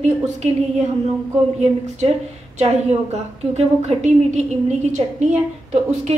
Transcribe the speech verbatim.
उसके लिए ये हम लोगों को ये मिक्सचर चाहिए होगा, क्योंकि वो खट्टी मीठी इमली की चटनी है तो उसके